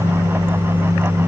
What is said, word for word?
(no speech)